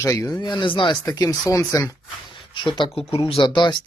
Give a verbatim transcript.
Я не знаю з таким сонцем, що та кукуруза дасть.